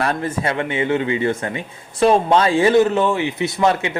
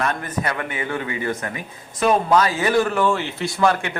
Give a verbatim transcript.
Non veg haven Eluru videos అని. So మా ఏలూరులో ఈ ఫిష్ మార్కెట్